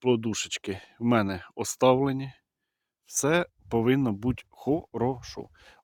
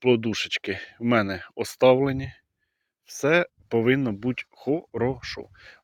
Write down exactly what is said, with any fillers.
подушечки в мене оставлені. Все повинно бути хорошо.